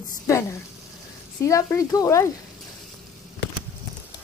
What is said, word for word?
spinner. See that? Pretty cool, right?